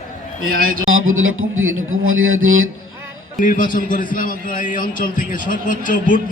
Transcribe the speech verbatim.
এই আয়োজন আবুদুল্লাহ কুমদিন কুমলিয়া দিন নির্বাচন করেছিলাম। আপনারা এই অঞ্চল থেকে সর্বোচ্চ ভোট